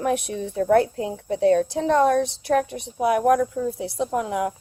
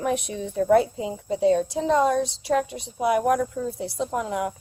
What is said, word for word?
my shoes. They're bright pink, but they are ten dollars, Tractor Supply, waterproof, they slip on and off.